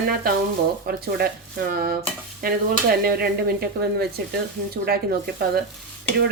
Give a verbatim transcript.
അതിനകത്താകുമ്പോൾ കുറച്ചുകൂടെ ഞാനിതുപോലെ തന്നെ ഒരു രണ്ട് മിനിറ്റൊക്കെ വന്ന് വെച്ചിട്ട് ചൂടാക്കി നോക്കിയപ്പോൾ അത് ഇത്തിരിയൂടെ